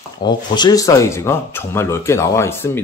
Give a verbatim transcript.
어, 거실 사이즈가 정말 넓게 나와 있습니다.